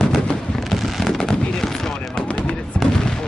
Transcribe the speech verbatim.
direzione, ma una direzione